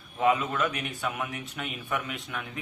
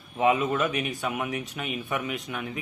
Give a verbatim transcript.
వాళ్ళు కూడా దీనికి సంబంధించిన ఇన్ఫర్మేషన్ అనేది